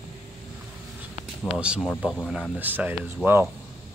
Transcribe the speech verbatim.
Well, some more bubbling on this side as well.